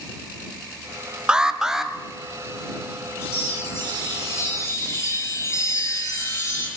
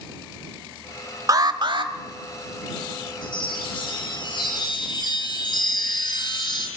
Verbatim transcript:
(no speech)